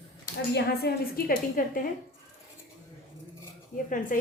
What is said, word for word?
अब यहाँ से हम इसकी कटिंग करते हैं। ये फ्रंट साइड